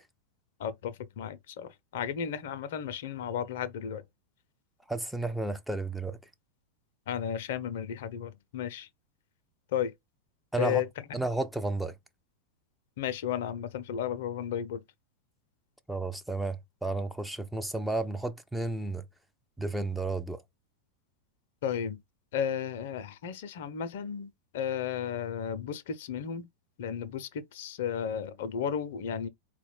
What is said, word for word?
اتفق معاك بصراحه، عاجبني ان احنا عامه ماشيين مع بعض لحد دلوقتي. حاسس ان احنا نختلف دلوقتي. انا شامم الريحه دي برضه، ماشي. طيب. انا آه هحط انا تعال. هحط فان دايك. ماشي، وانا عامه في الاغلب هو فان دايك برضه. خلاص تمام، تعال نخش في نص الملعب نحط اتنين ديفندرات بقى. طيب. آه حاسس عامه آه بوسكيتس منهم، لان بوسكيتس آه ادواره يعني